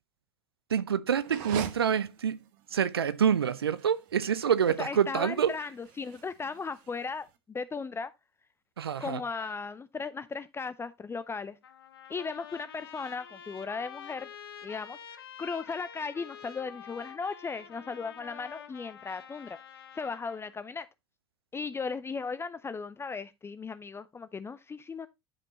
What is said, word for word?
te encontraste con un travesti cerca de Tundra, ¿cierto? ¿Es eso lo que me estás o sea, contando? Estaba entrando, sí, nosotros estábamos afuera de Tundra, ajá, como a unos tres, unas tres casas, tres locales, y vemos que una persona con figura de mujer, digamos, cruza la calle y nos saluda y dice buenas noches, nos saluda con la mano y entra a Tundra, se baja de una camioneta. Y yo les dije, oigan, nos saludó un travesti, mis amigos como que no, sí, sí, no,